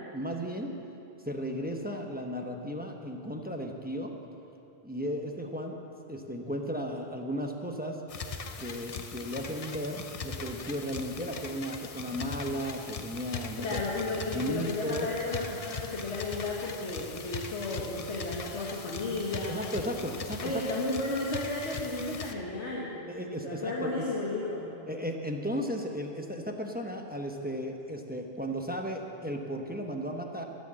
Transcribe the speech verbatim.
Más bien se regresa la narrativa en contra del tío y este Juan este, encuentra algunas cosas que, que le hacen ver lo que el tío realmente era, que era una persona mala, que tenía exacto, exacto, exacto, exacto. Entonces esta, esta persona al este, este, cuando sabe el por qué lo mandó a matar,